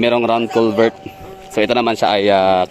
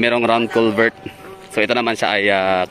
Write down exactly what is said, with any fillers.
Merong round culvert. So ito naman siya ay uh,